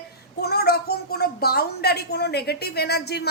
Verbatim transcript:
কোনো রকম কোনো বাউন্ডারি, কোনো নেগেটিভ এনার্জির